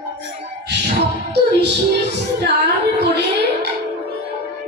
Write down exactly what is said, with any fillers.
সপ্ত ঋষি স্নান করে